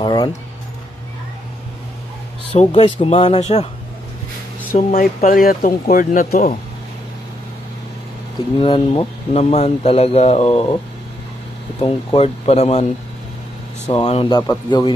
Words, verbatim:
Aron. So guys, gumana siya. So may palya tong cord na to. Tignan mo naman talaga, oo. Itong cord pa naman. So anong dapat gawin?